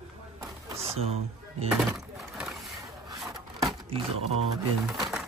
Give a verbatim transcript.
So yeah, these are all been